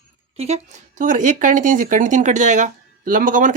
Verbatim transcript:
ठीक है। तो अगर एक करनी तीन से करनी तीन कट जाएगा, तो लंब का मान